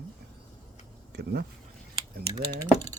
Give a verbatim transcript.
Good enough. And then